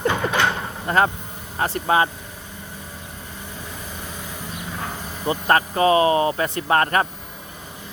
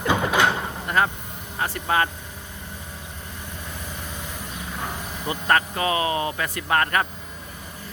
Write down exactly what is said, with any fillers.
นะครับห้าสิบบาทรถตักก็แปดสิบบาทครับ